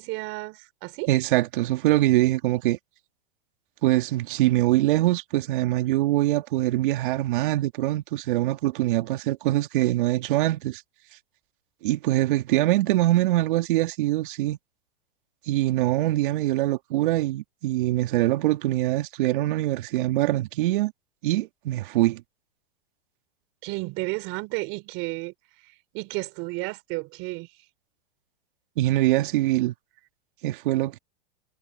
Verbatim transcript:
Gracias, ¿así? Exacto, eso fue lo que yo dije, como que, pues si me voy lejos, pues además yo voy a poder viajar más de pronto, será una oportunidad para hacer cosas que no he hecho antes. Y pues efectivamente, más o menos algo así ha sido, sí. Y no, un día me dio la locura y, y me salió la oportunidad de estudiar en una universidad en Barranquilla y me fui. Qué interesante. ¿Y qué, y qué estudiaste o qué? Ingeniería civil, que fue lo que